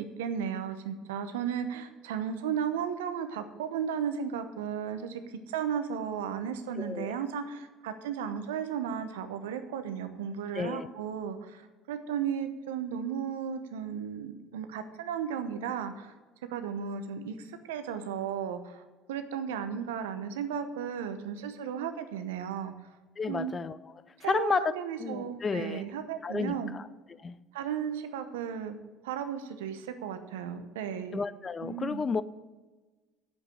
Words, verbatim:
있겠네요 진짜. 저는 장소나 환경을 바꿔본다는 생각은 솔직히 귀찮아서 안 했었는데 네. 항상 같은 장소에서만 작업을 했거든요, 공부를 네. 하고. 그랬더니 좀 너무 좀 좀 같은 환경이라 제가 너무 좀 익숙해져서 '그랬던 게 아닌가.'라는 생각을 좀 스스로 하게 되네요. 네 좀 맞아요. 새로운 사람마다 또 환경에서 네 네 하게 다르니까. 되면 네. 다른 시각을 바라볼 수도 있을 것 같아요. 네 네. 맞아요. 그리고 뭐 음.